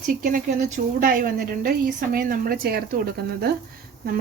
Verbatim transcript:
ചിക്കനൊക്കെ ഒന്ന് ചൂടായി വന്നിട്ടുണ്ട്. ഈ സമയം നമ്മൾ ചേർത്ത് കൊടുക്കുന്നത്